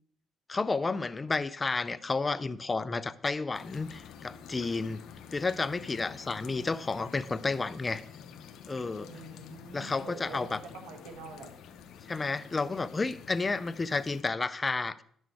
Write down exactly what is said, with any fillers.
เขาบอกว่าเหมือนใบชาเนี่ยเขาอิมพอร์ตมาจากไต้หวันกับจีนคือถ้าจำไม่ผิดอะสามีเจ้าของเป็นคนไต้หวันไงเออแล้วเขาก็จะเอาแบบใช่ไหมเราก็แบบเฮ้ยอันเนี้ยมันคือชาจีนแต่ราคา